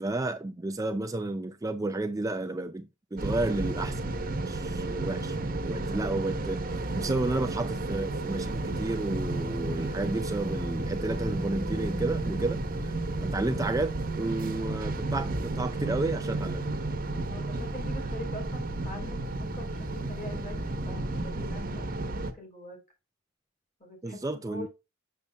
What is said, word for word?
فبسبب مثلًا الكلاب والحاجات دي لأ، أنا ب بت بتغيّر للأحسن مش وِحِش، بالعكس لأ وبت بسبب إن أنا باتحط في في مشاكل كتير والحاجات دي بسبب الحتّة اللي هي بتاعة الvolunteering كده وكده، اتعلّمت حاجات وكنت باع كنت باقعد كتير أوي عشان أتعلّمها. آه، طب ما تحكي لي الطريقة أصلًا بتتعلم تفكّر بشكل سريع إزاي تحطها في المدينة عشان الفكر اللي جواك، فبتحس بالضبط وإن بتطوّر